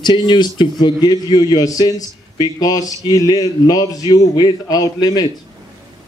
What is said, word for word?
continues to forgive you your sins because he loves you without limit.